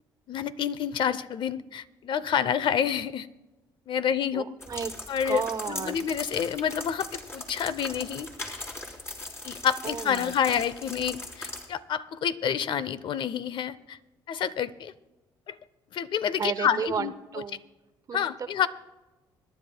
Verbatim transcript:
मैंने तीन तीन चार चार दिन बिना खाना खाए मैं रही हूँ। ओह माय और लोगों ने गॉड! मेरे से मतलब वहाँ पे पूछा भी नहीं कि आपने ओह खाना माय खाया है कि नहीं? या आपको कोई परेशानी तो नहीं है? ऐसा करके बट फिर भी मैं देखिए आई खा रियली ली हूँ वांट टू मुझे हाँ, मैं मतलब खा